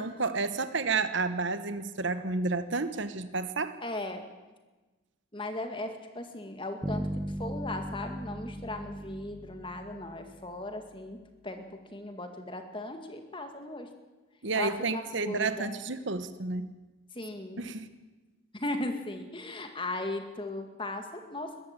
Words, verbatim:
É só pegar a base e misturar com o hidratante antes de passar? É. Mas é, é tipo assim, é o tanto que tu for usar, sabe? Não misturar no vidro, nada não. É fora, assim, tu pega um pouquinho, bota o hidratante e passa no rosto. E aí tem que ser hidratante de rosto, né? Sim. Sim. Aí tu passa, nossa,